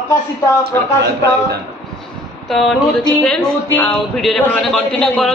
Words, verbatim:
ପ୍ରକାଶିତ ପ୍ରକାଶିତ ତ ଠିକ ଅଛି ଫ୍ରେଣ୍ଡସ୍ ଆଉ ଭିଡ଼ିଓ ରେ ଆପଣ ମାନେ କଣ୍ଟିନ୍ୟୁ କର।